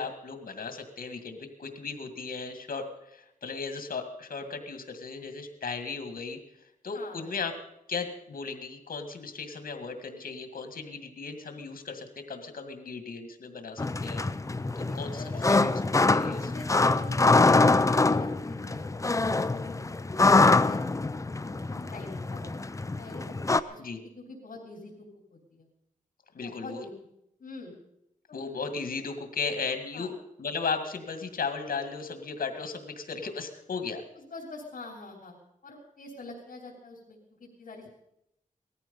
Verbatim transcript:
आप लोग बना सकते हैं वीकेंड पे, क्विक भी होती है, शॉर्ट मतलब एज अ शॉर्टकट यूज कर सकते हैं, जैसे डायरी हो गई। तो हाँ। उनमें आप क्या बोलेंगे कि कौन सी मिस्टेक्स हमें अवॉइड करनी चाहिए, कौन से इंग्रेडिएंट्स हम यूज कर सकते हैं, कम से कम इंग्रेडिएंट्स में बना सकते हैं, तो कौन सा सबसे बेस्ट यूज करना चाहिए इस? जी, स्पेशली क्योंकि बहुत ईज़ी टू कुक होती है। बिल्कुल। बहुत वो ईज़ी। हुँ, वो तो बहुत इजी टू कुक है, एंड यू हाँ, मतलब आप सिंपल सी चावल डाल लो, सब्जियां काट लो, सब मिक्स करके बस हो गया। बस, बस, बस हाँ, हाँ, हाँ और टेस्ट अलग से आ जाता है उसमें क्योंकि इतनी सारी